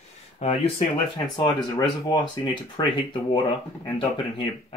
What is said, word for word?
Uh, you'll see on the left hand side is a reservoir, so you need to preheat the water and dump it in here